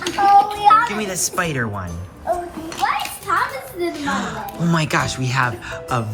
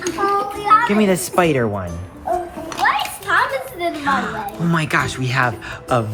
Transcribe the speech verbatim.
Oh, we have Give me the spider one. Okay. What is Thomas the one? Oh my gosh, we have a